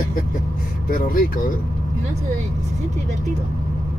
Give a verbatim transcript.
Pero rico, ¿eh? No, se, se siente divertido.